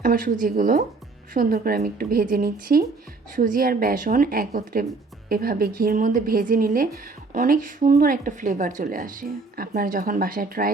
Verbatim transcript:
আমার সুজিগুলো সুন্দর করে আমি একটু ভেজে নিচ্ছি। সুজি আর বেসন একত্রে এভাবে ঘির মধ্যে ভেজে নিলে অনেক সুন্দর একটা ফ্লেভার চলে আসে। আপনারা যখন বাসায় ট্রাই